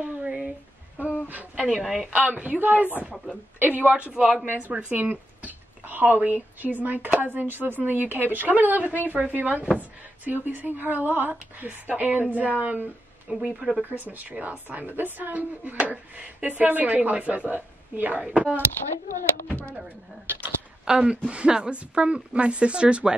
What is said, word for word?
Sorry. Oh. Anyway, um, you guys, not my problem. If you watched Vlogmas, would have seen Holly. She's my cousin. She lives in the U K, but she's coming to live with me for a few months, so you'll be seeing her a lot. And um, we put up a Christmas tree last time, but this time we're this time we cleaned the closet. Yeah. Right. Uh, why is there an umbrella in here? Um, that was from my sister's wedding.